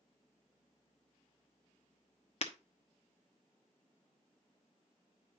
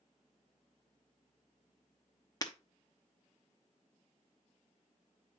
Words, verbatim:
(no speech)